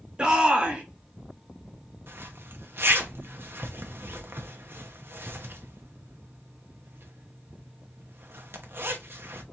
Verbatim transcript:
Die!